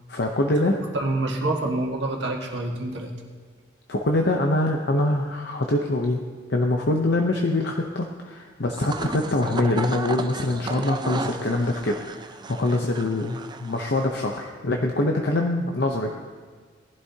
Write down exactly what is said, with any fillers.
فكل ده اكتر من مشروع، فالموضوع ضغط عليك شويتين تلاتة. فكل ده انا انا حاطط له ايه، كان المفروض ان انا ماشي بيه الخطه، بس حاطط خطه وهميه اللي انا بقول مثلا ان شاء الله هخلص الكلام ده في كده، هخلص المشروع ده في شهر، لكن كل ده كلام نظري.